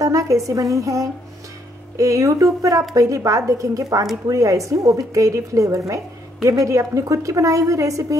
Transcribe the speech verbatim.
तना कैसी बनी है। यूट्यूब पर आप पहली बार देखेंगे पानी पूरी आइसक्रीम, वो भी कैरी फ्लेवर में। ये मेरी अपनी खुद की बनाई हुई रेसिपी है।